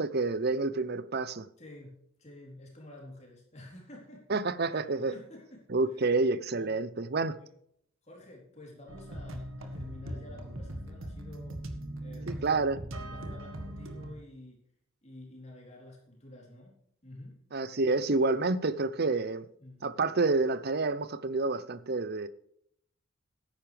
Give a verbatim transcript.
que den el primer paso. Sí, sí, es como las mujeres. Ok, excelente. Bueno, Oye, Jorge, pues vamos a, a terminar ya la conversación. Ha sido eh, sí, realmente claro. un placer hablar contigo y, y- y navegar las culturas, ¿no? Ujú, Así es, igualmente. Creo que mm. aparte de la tarea hemos aprendido bastante de